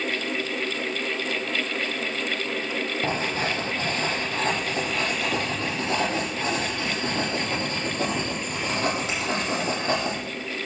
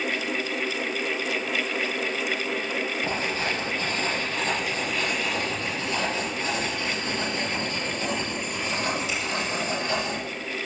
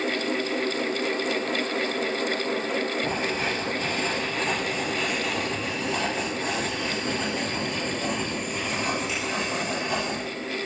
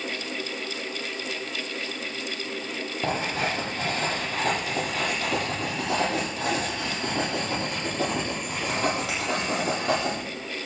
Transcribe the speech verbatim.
(no speech)